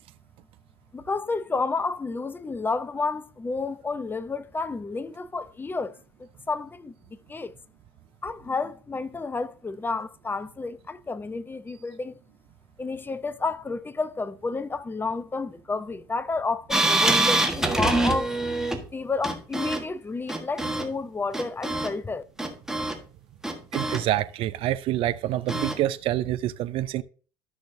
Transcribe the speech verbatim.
Because the trauma of losing loved ones, home, or livelihood can linger for years, with something decades. And health, mental health programs, counseling, and community rebuilding initiatives are critical component of long-term recovery that are often overlooked in form of favor of immediate relief like food, water, and shelter. Exactly. I feel like one of the biggest challenges is convincing